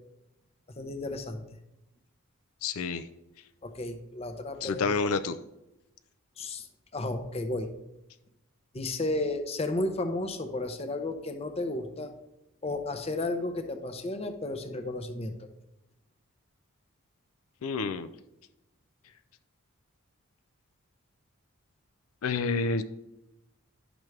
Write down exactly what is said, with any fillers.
bastante interesante. Sí. Ok, la otra Suéltame pregunta. una tú. Ah, ok, voy. Dice, ser muy famoso por hacer algo que no te gusta o hacer algo que te apasiona pero sin reconocimiento. Hmm. Eh,